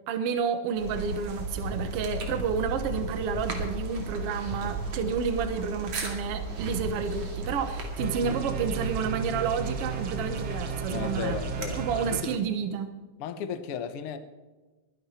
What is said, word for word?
almeno un linguaggio di programmazione, perché proprio una volta che impari la logica di un programma, cioè di un linguaggio di programmazione, li sai fare tutti, però ti insegna proprio a pensare in una maniera logica completamente diversa, secondo me, proprio una skill di vita. Ma anche perché alla fine